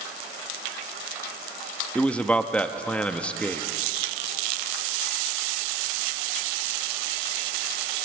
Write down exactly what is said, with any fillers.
It was about that plan of escape.